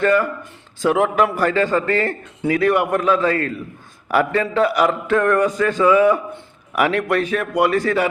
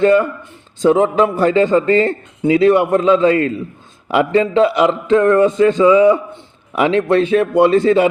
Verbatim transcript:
सर्वोत्तम फायद्यासाठी निधी वापरला जाईल. अत्यंत अर्थव्यवस्थेसह आणि पैसे पॉलिसी